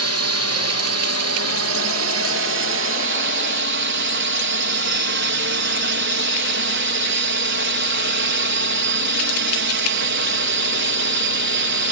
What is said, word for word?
(no speech)